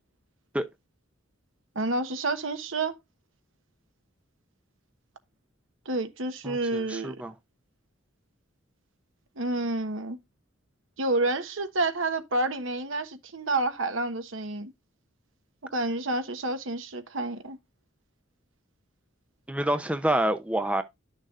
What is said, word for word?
对，难道是萧琴师？对，就钢琴师是，吧？嗯，有人是在他的本儿里面应该是听到了海浪的声音，我感觉像是萧琴师。看一眼，因为到现在我还